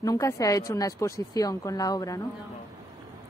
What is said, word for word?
Nunca se ha hecho una exposición con la obra, ¿no? No.